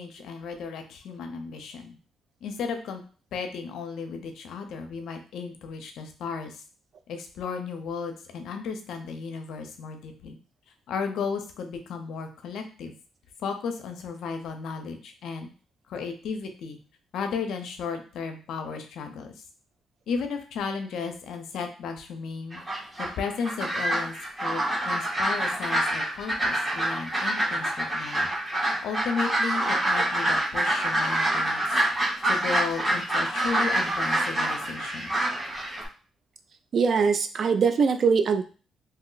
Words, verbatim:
and redirect human ambition. Instead of competing only with each other, we might aim to reach the stars, explore new worlds, and understand the universe more deeply. Our goals could become more collective, focus on survival knowledge and creativity rather than short term power struggles. Even if challenges and setbacks remain, the presence of aliens could inspire a sense of purpose beyond anything right now. Ultimately, it might be the push humanity needs to build into a truly advanced civilization. Yes, I definitely agree